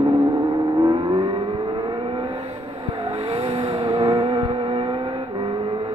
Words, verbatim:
(no speech)